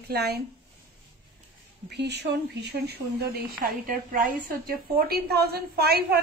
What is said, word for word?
Neckline, ভীষণ ভীষণ সুন্দর এই শাড়িটার প্রাইস হচ্ছে ফোরটিন থাউজেন্ড ফাইভ হান্ড্রেড।